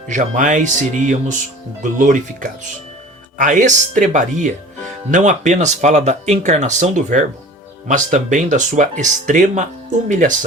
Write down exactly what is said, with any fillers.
jamais seríamos glorificados. A estrebaria não apenas fala da encarnação do Verbo, mas também da sua extrema humilhação.